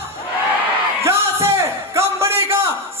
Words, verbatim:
यहाँ से कंपनी का